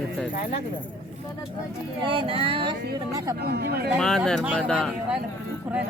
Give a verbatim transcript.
माँ नर्मदा